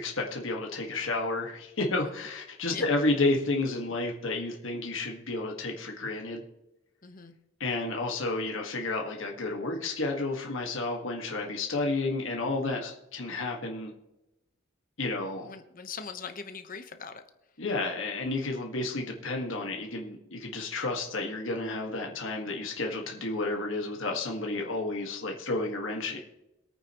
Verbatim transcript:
expect to be able to take a shower, you know, just Yeah. everyday things in life that you think you should be able to take for granted. Mhm. And also, you know, figure out like a good work schedule for myself. When should I be studying? And all that s- can happen, you know, When when someone's not giving you grief about it. yeah, a- and you can basically depend on it. You can you can just trust that you're gonna have that time that you schedule to do whatever it is without somebody always like throwing a wrench